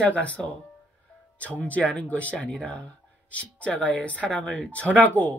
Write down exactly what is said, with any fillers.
십자가서 정죄하는 것이 아니라 십자가의 사랑을 전하고